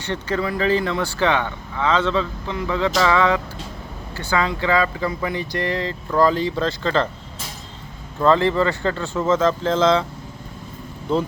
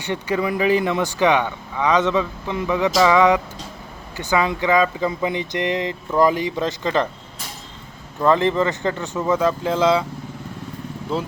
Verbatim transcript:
शेतकरी मंडळी नमस्कार. आज आपण बघत आहात किसान क्राफ्ट कंपनीचे trolley brush cutter. Trolley brush cutter सोबत आपल्याला दोन